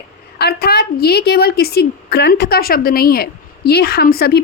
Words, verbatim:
अर्थात ये केवल किसी ग्रंथ का शब्द नहीं है, ये हम सभी